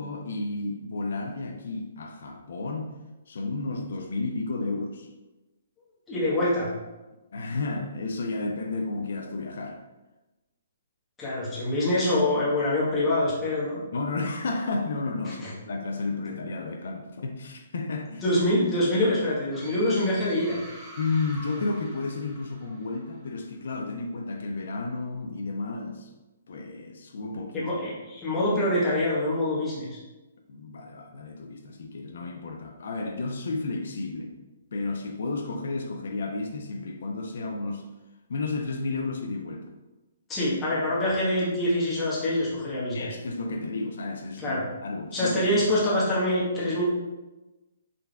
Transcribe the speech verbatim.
Y volar de aquí a Japón son unos dos mil y pico de euros. Y de vuelta. Eso ya depende de cómo quieras tú viajar. Claro, si en business o en buen avión privado, espero, ¿no? No, no, no, no, no, la clase del proletariado de campo. Dos mil, dos mil euros, espérate, dos mil euros un viaje de ida. Mm, yo creo que puede ser incluso con vuelta, pero es que, claro, ten en cuenta que el verano y demás, pues sube un poquito. En, mo en modo proletariado, no en modo business. Vale, vale, dale tu vista si quieres, no me importa. A ver, yo soy flexible, pero si puedo escoger, escogería business siempre y cuando sea unos menos de tres mil euros y de vuelta. Sí, a ver, para un viaje de dieciséis horas que yo escogería business. Es que es lo que te digo, ¿sabes? Es claro. Algo. O sea, estaría dispuesto a gastarme tres mil